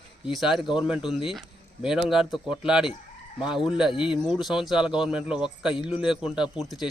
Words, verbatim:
ఈసారి గవర్నమెంట్ ఉంది, మేడం గారితో కొట్లాడి మా ఊళ్ళో ఈ మూడు సంవత్సరాల గవర్నమెంట్లో ఒక్క ఇల్లు లేకుండా పూర్తి చేసి